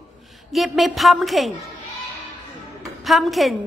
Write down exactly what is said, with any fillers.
Give me pumpkin. Pumpkin.